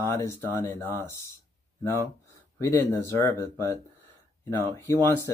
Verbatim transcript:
God has done in us. You know, we didn't deserve it, but, you know, he wants to